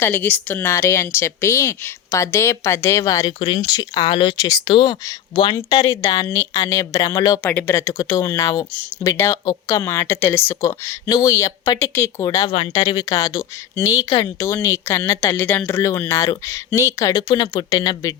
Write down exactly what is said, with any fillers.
కలిగిస్తున్నారే అని చెప్పి పదే పదే వారి గురించి ఆలోచిస్తూ ఒంటరి దాన్ని అనే భ్రమలో పడి బ్రతుకుతూ ఉన్నావు. బిడ్డ, ఒక్క మాట తెలుసుకో, నువ్వు ఎప్పటికీ కూడా ఒంటరివి కాదు. నీకంటూ నీ కన్న తల్లిదండ్రులు ఉన్నారు. నీ కడుపున పుట్టిన బిడ్డ